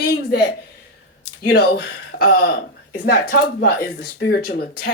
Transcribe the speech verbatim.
things that, you know, um, is not talked about is the spiritual attack.